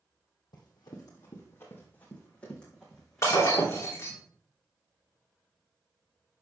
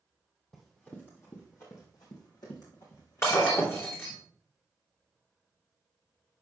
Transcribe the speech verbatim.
(no speech)